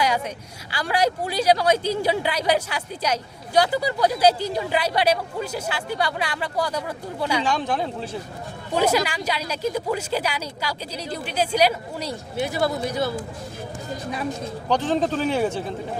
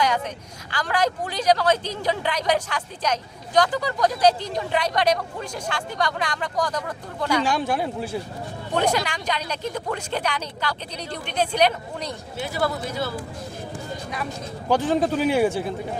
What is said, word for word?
আছে। আমরা ওই পুলিশ এবং ওই তিনজন ড্রাইভারের শাস্তি চাই। যতক্ষণ পর্যন্ত এই তিনজন ড্রাইভার এবং পুলিশের শাস্তি পাবো না আমরা পদ অবরোধ তুলবো না। নাম জানেন পুলিশের? পুলিশের নাম জানি না, কিন্তু পুলিশকে জানি। কালকে যিনি ডিউটিতে ছিলেন উনি মেজবাবু। মেজবাবু নাম কি? কতজনকে তুলে নিয়ে গেছে এখান থেকে?